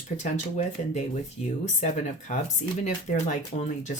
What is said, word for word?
potential with and they with you. Seven of Cups, even if they're like only just